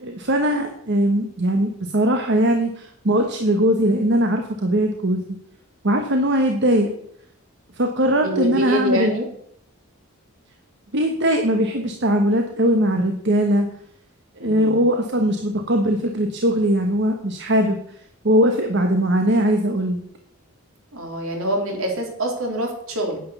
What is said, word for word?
فأنا آمم يعني بصراحة يعني ما قُلتش لجوزي لإن أنا عارفة طبيعة جوزي، وعارفة إن هو هيتضايق، فقررت إن أنا بيتضايق هاعمل يعني؟ بيتضايق، ما بيحبش تعاملات أوي مع الرجالة، آآ وهو أصلًا مش متقبّل فكرة شغلي، يعني هو مش حابب، هو وافق بعد معاناة عايزة أقول لِك. آه، يعني هو من الأساس أصلًا رافض شغله.